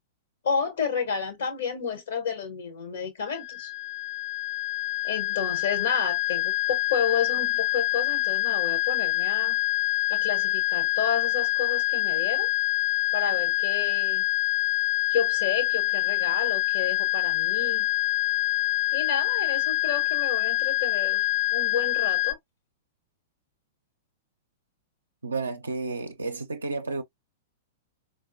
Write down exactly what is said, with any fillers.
o te regalan también muestras de los mismos medicamentos. Entonces, nada, tengo un poco de huesos, un poco de cosas, entonces nada, voy a ponerme a, a clasificar todas esas cosas que me dieron para ver qué, qué obsequio, qué regalo, qué dejo para mí. Y nada, en eso creo que me voy a entretener un buen rato. Bueno, es que eso te quería preguntar.